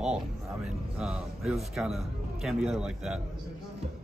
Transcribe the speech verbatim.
all. I mean, um, it was just kind of came together like that.